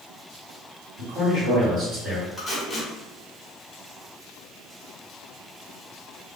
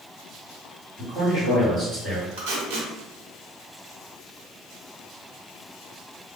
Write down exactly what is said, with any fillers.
The Cornish royalists there